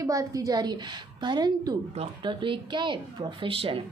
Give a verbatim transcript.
बात की जा रही है, परंतु डॉक्टर तो एक क्या है, प्रोफेशन है।